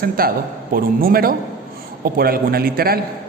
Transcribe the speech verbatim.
representado por un número o por alguna literal.